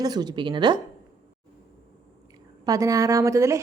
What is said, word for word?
എന്ന് സൂചിപ്പിക്കുന്നത്. പതിനാറാമത്തതിൽ